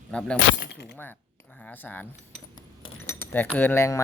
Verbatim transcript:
รับแรงสูงมากมหาศาลแต่เกินแรง